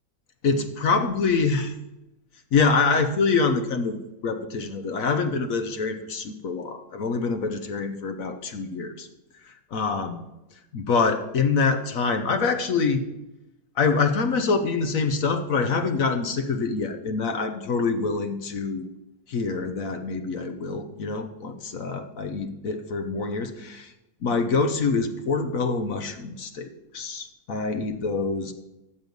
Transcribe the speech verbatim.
It's probably, yeah, I, I feel you on the kind of repetition of it. I haven't been a vegetarian for super long. I've only been a vegetarian for about two years. Um, but in that time, I've actually, I, I find myself eating the same stuff, but I haven't gotten sick of it yet. In that I'm totally willing to hear that maybe I will, you know, once uh, I eat it for more years. My go-to is portobello mushroom steaks. I eat those